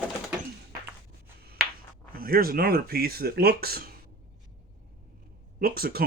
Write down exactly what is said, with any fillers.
Now here's another piece that looks looks a